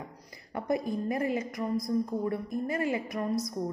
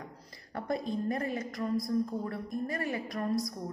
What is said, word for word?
അപ്പോൾ ഇന്നർ ഇലക്ട്രോൺസും കൂടും. Inner electrons കൂടും